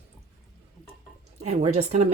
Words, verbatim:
And we're just going to